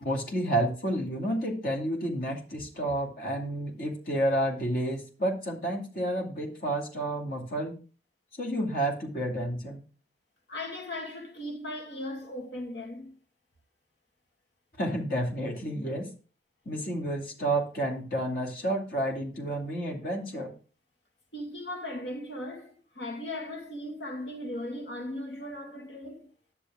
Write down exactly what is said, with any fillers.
Mostly helpful. You know, they tell you the next stop and if there are delays, but sometimes they are a bit fast or muffled, so you have to pay attention. I guess I should keep my ears open then. Definitely, yes. Missing a stop can turn a short ride into a mini adventure. Speaking of adventures, have you ever seen something really unusual on the train?